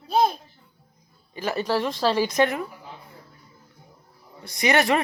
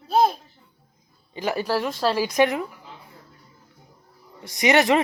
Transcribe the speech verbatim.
ఇట్లా ఇట్లా చూస్తా, ఇటు సైడ్ చూడు, సీరియస్ చూడు.